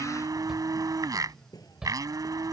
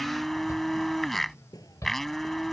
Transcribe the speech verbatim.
(no speech)